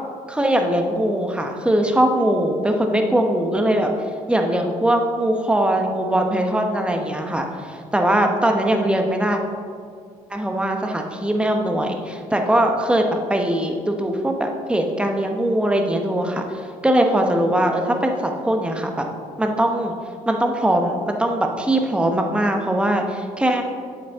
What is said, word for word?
เคยอยากเลี้ยงงูค่ะคือชอบงูเป็นคนไม่กลัวงูก็เลยแบบอยากเลี้ยงพวกงูคอนงูบอลไพทอนอะไรอย่างเงี้ยค่ะแต่ว่าตอนนั้นยังเลี้ยงไม่ได้เพราะว่าสถานที่ไม่อำนวยแต่ก็เคยแบบไปดูดูพวกแบบเพจการเลี้ยงงูอะไรอย่างเงี้ยดูค่ะก็เลยพอจะรู้ว่าเออถ้าเป็นสัตว์พวกเนี้ยค่ะแบบมันต้องมันต้องพร้อมมันต้องแบบที่พร้อมมากๆเพราะว่าแค่